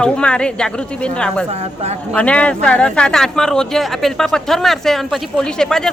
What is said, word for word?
હું મારે જાગૃતિબેન રાવલ અને સાડા સાત આઠમાં રોજ પેલપા પથ્થર મારશે અને પછી પોલીસ એપાજર